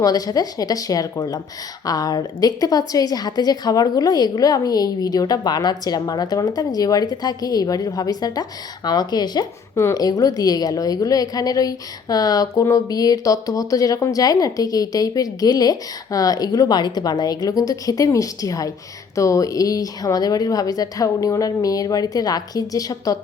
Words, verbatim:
তোমাদের সাথে সেটা শেয়ার করলাম। আর দেখতে পাচ্ছ এই যে হাতে যে খাবারগুলো, এগুলো আমি এই ভিডিওটা বানাচ্ছিলাম, বানাতে বানাতে আমি যে বাড়িতে থাকি এই বাড়ির ভাবিসাটা আমাকে এসে এগুলো দিয়ে গেল। এগুলো এখানের ওই কোনো বিয়ের তত্ত্বভত্ত যেরকম যায় না, ঠিক এই টাইপের গেলে এগুলো বাড়িতে বানায়। এগুলো কিন্তু খেতে মিষ্টি হয়। তো এই আমাদের বাড়ির ভাবিসাটা উনি ওনার মেয়ের বাড়িতে রাখির যেসব তত্ত্ব